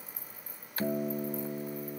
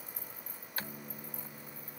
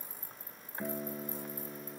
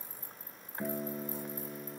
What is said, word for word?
(no speech)